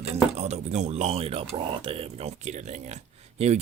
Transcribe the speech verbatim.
Then, although we're going to line it up right there. We're going to get it in. Here we go.